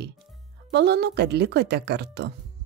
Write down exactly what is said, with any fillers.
Malonu, kad likote kartu.